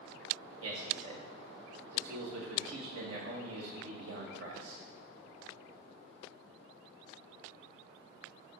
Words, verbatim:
Yes, she said. The tools which would teach them their own use would be beyond price.